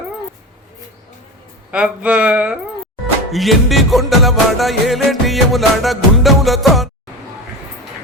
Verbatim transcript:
అబ్బా ఎండి కొండల వాడ ఏలేటి యములాడ గుండములతో